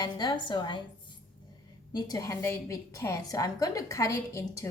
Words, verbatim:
handle, so I need to handle it with care. So I'm going to cut it into